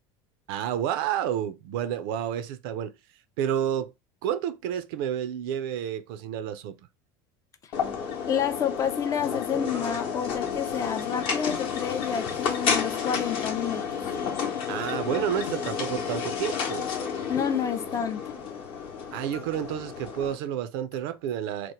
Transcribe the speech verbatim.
Ah, wow. Bueno, wow, ese está bueno. Pero, ¿cuánto crees que me lleve cocinar la sopa? La sopa si la haces en una olla que sea rápida, yo creería que unos cuarenta minutos. Ah, bueno, no está tampoco tanto tiempo. No, no es tanto. Ah, yo creo entonces que puedo hacerlo bastante rápido en la,